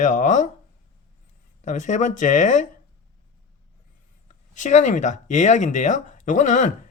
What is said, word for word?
그 다음에 세 번째 시간입니다. 예약인데요. 요거는